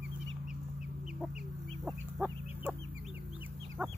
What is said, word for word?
(no speech)